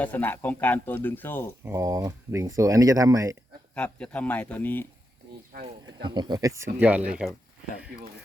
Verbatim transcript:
ลักษณะของการตัวดึงโซ่อ๋อดึงโซ่อันนี้จะทำใหม่ครับจะทำใหม่ตัวนี้มีช่างประจำสุดยอดเลยครับ